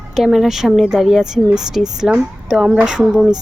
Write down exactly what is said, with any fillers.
ক্যামেরার সামনে দাঁড়িয়ে আছেন মিষ্টি ইসলাম। তো আমরা শুনবো